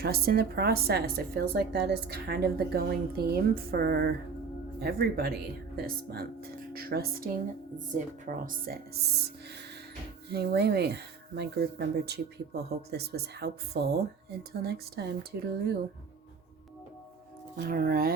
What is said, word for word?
trust in the process. It feels like that is kind of the going theme for everybody this month. Trusting the process. Anyway, we, my group number two people, hope this was helpful. Until next time, toodaloo. All right.